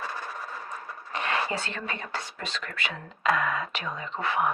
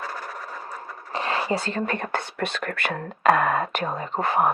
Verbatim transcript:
Yes, you can pick up this prescription at your local pharmacy.